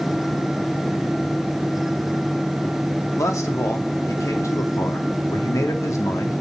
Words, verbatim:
Last of all, he came to a farm where he made up his mind